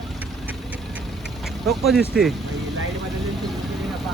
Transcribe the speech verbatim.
तो दिसते.